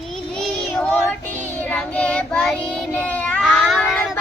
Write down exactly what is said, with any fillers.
લીલી OT રંગે ભરીને